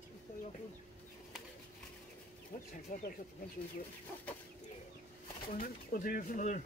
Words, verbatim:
这要不我踩到到这同学说，我们我这个可能。